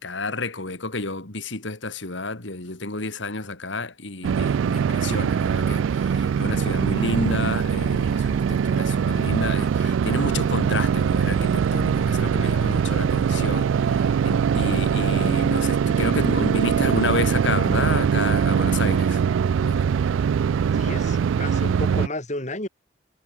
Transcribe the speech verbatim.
cada recoveco que yo visito esta ciudad, yo, yo tengo diez años acá y me, me impresiona, ¿verdad? Que es una ciudad muy linda, eh, su arquitectura es súper linda, y tiene muchos contrastes a nivel arquitectónico, eso es lo que me llama mucho la atención. Y, y no sé, creo que tú viniste alguna vez acá, ¿verdad? Acá a Buenos Aires. Sí, es hace un poco más de un año.